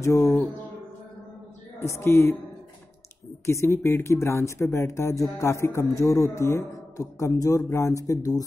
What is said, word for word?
जो इसकी किसी भी पेड़ की ब्रांच पे बैठता है जो काफ़ी कमज़ोर होती है, तो कमज़ोर ब्रांच पे दूर